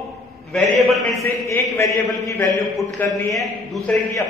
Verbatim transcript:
variable में से एक वेरिएबल की वैल्यू पुट करनी है, दूसरे की